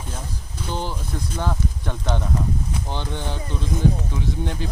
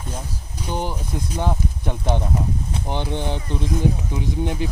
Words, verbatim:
किया, तो सिलसिला चलता रहा और टूरिज्म टूरिज्म ने भी